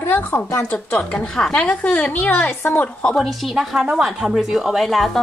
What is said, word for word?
เรื่องของการจดๆกันค่ะนั่นก็คือนี่เลยสมุดโฮโบนิชินะคะระหว่างทำรีวิวเอาไว้แล้ว